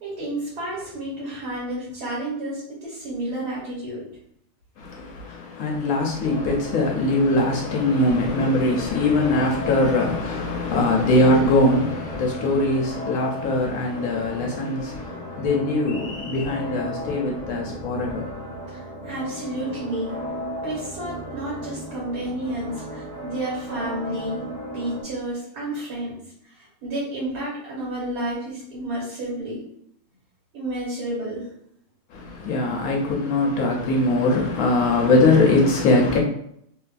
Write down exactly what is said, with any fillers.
It inspires me to handle challenges with a similar attitude. And lastly, pets uh, leave lasting mem- memories even after uh, uh, they are gone. The stories, laughter, and the lessons they leave behind uh, stay with us forever. Absolutely. Pets are not just companions, they are family, teachers, and friends. Their impact on our life is immersively immeasurable. Yeah, I could not agree more. Uh, whether it's a cat